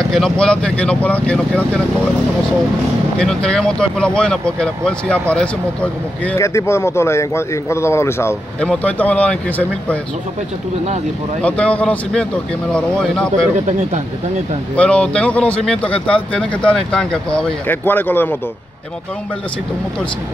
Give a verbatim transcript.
Que no pueda, que no pueda, que no quiera tener problemas con nosotros, que nos entregue el motor por la buena, porque después si aparece el motor como quiera. ¿Qué tipo de motor es y en cuánto está valorizado? El motor está valorado en quince mil pesos. ¿No sospechas tú de nadie por ahí? No tengo conocimiento que me lo robó ni nada, pero... que está en el tanque, está en el tanque. Pero tengo conocimiento que está, tiene que estar en el tanque todavía. ¿Qué, ¿Cuál es el color de motor? El motor es un verdecito, un motor cinco.